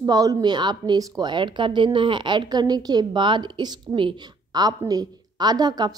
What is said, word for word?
Bowl में आपने इसको ऐड कर देना है। ऐड करने के बाद इसमें आपने आधा कप